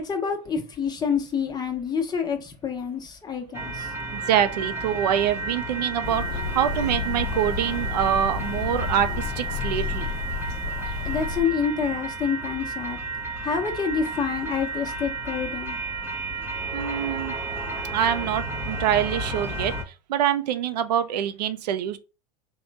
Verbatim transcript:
It's about efficiency and user experience, I guess. Exactly. So I have been thinking about how to make my coding uh, more artistic lately. That's an interesting concept. How would you define artistic coding? Hmm, I am not entirely sure yet, but I am thinking about elegant solutions